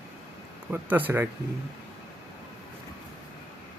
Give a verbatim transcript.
করতেছে কি?